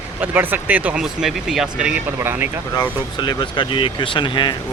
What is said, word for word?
पद बढ़ सकते हैं तो हम उसमें भी प्रयास करेंगे पद बढ़ाने का। आउट ऑफ सिलेबस का जो ये क्वेश्चन है